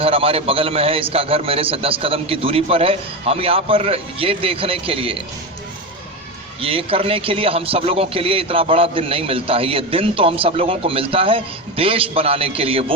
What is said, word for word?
घर हमारे बगल में है, इसका घर मेरे से दस कदम की दूरी पर है। हम यहाँ पर ये देखने के लिए, ये करने के लिए हम सब लोगों के लिए इतना बड़ा दिन नहीं मिलता है। ये दिन तो हम सब लोगों को मिलता है देश बनाने के लिए।